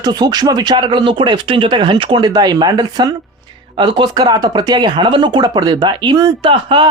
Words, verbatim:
ಸೂಕ್ಷ್ಮ ವಿಚಾರಗಳನ್ನು ಕೂಡ ಎಫ್ಸ್ಟೈನ್ ಜೊತೆಗೆ ಹಂಚಿಕೊಂಡಿದ್ದ ಈ ಮ್ಯಾಂಡಲ್ಸನ್. ಅದಕ್ಕೋಸ್ಕರ ಆತ ಪ್ರತಿಯಾಗಿ ಹಣವನ್ನು ಕೂಡ ಪಡೆದಿದ್ದ. ಇಂತಹ